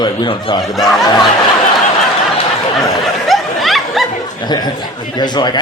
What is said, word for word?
But we don't talk about that. All right. You guys are like,